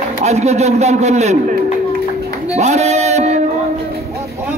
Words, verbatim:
আজকে যোগদান করলেন। ভারত